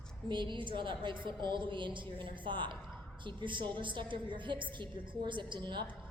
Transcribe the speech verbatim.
Maybe you draw that right foot all the way into your inner thigh. Keep your shoulders stacked over your hips, keep your core zipped in and up.